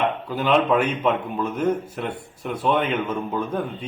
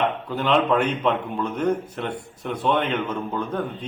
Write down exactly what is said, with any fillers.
கொஞ்ச நாள் பழகி பார்க்கும் பொழுது சில சில சோதனைகள் வரும் பொழுது அந்த